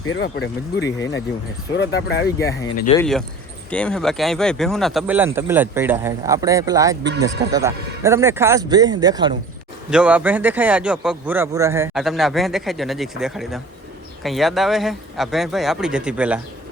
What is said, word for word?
પહેરવા પડે, મજબૂરી છે એના જેવું છે. સુરત આપણે આવી ગયા છે એને જોઈ લ્યો કેમ છે. બાકી અહીં ભાઈ ભેહુના તબેલા ને તબેલા જ પડ્યા છે. આપણે પેલા આ જ બિઝનેસ કરતા હતા ને તમને ખાસ ભેહ દેખાડું. જો આ ભેહ દેખાય, આ જો પગ ભૂરા ભૂરા છે. આ તમને આ ભેહ દેખાય, જો નજીકથી દેખાડી દઉં. કંઈ યાદ આવે છે? આ ભેહ ભાઈ આપણી જ હતી પહેલાં.